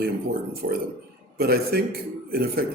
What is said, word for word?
important for them. But I think, in effect,